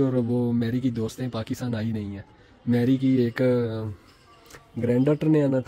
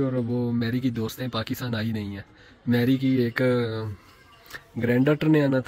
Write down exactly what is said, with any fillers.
और वो मैरी की दोस्त हैं, पाकिस्तान आई नहीं है। मैरी की एक ग्रैंड डॉटर ने आना